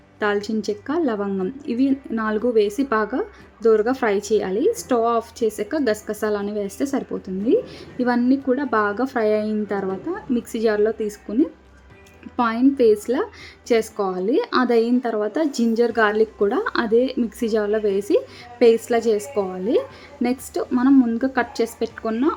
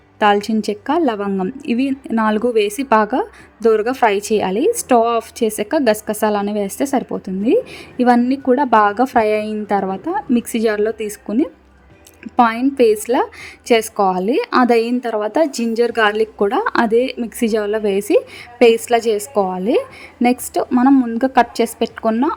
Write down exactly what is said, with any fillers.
దాల్చిన చెక్క, లవంగం ఇవి నాలుగు వేసి బాగా దోరగా ఫ్రై చేయాలి. స్టవ్ ఆఫ్ చేసాక గసగసాలని వేస్తే సరిపోతుంది. ఇవన్నీ కూడా బాగా ఫ్రై అయిన తర్వాత మిక్సీ జార్లో తీసుకుని పాయింట్ పేస్ట్లా చేసుకోవాలి. అది అయిన తర్వాత జింజర్ గార్లిక్ కూడా అదే మిక్సీ జార్లో వేసి పేస్ట్లా చేసుకోవాలి. నెక్స్ట్ మనం ముందుగా కట్ చేసి పెట్టుకున్న